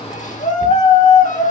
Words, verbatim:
(no speech)